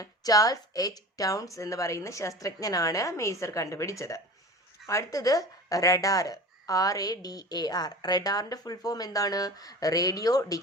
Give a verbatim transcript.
Charles H towns എന്ന് പറയുന്ന ശാസ്ത്രജ്ഞനാണ് മേസർ കണ്ടുപിടിച്ചത്. അടുത്തത് radar, R A D A R. റഡാറിന്റെ full form എന്താണ്? റേഡിയോ